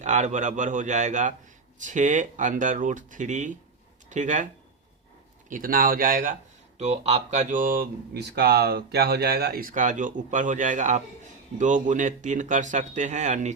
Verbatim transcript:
Are बराबर हो जाएगा छः अंडर रूट थ्री, ठीक है, इतना हो जाएगा। तो आपका जो इसका क्या हो जाएगा, इसका जो ऊपर हो जाएगा आप दो गुने तीन कर सकते हैं और